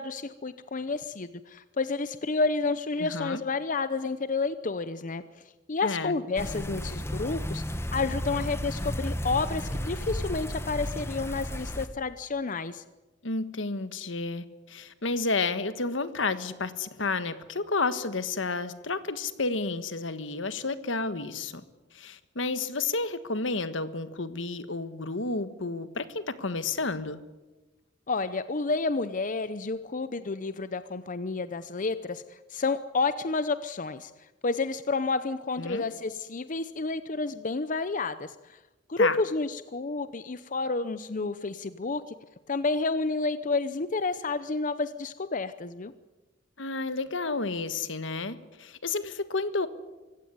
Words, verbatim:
do circuito conhecido, pois eles priorizam sugestões Aham. variadas entre eleitores, né? E as É. conversas nesses grupos ajudam a redescobrir obras que dificilmente apareceriam nas listas tradicionais. Entendi. Mas é, eu tenho vontade de participar, né? Porque eu gosto dessa troca de experiências ali. Eu acho legal isso. Mas você recomenda algum clube ou grupo para quem tá começando? Olha, o Leia Mulheres e o Clube do Livro da Companhia das Letras são ótimas opções, pois eles promovem encontros Hum? acessíveis e leituras bem variadas. Tá. Grupos no Scoob e fóruns no Facebook também reúnem leitores interessados em novas descobertas, viu? Ah, legal esse, né? Eu sempre fico em dúvida.